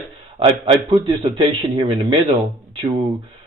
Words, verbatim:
I, I put this notation here in the middle to